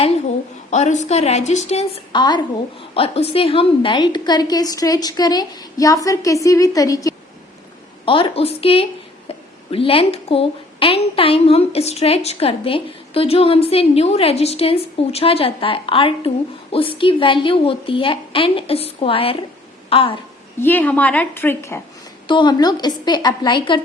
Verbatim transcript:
L हो और उसका रेजिस्टेंस आर हो और उसे हम मेल्ट करके स्ट्रेच करें या फिर किसी भी तरीके और उसके लेंथ को एन टाइम हम स्ट्रेच कर दें, तो जो हमसे न्यू रेजिस्टेंस पूछा जाता है आर टू, उसकी वैल्यू होती है एन स्क्वायर आर। ये हमारा ट्रिक है, तो हम लोग इस पे अप्लाई करते